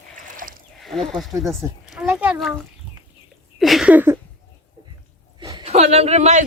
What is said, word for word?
অনেক কষ্ট হইতাছে অনেক আর বাবা অনন্দ্র মাছ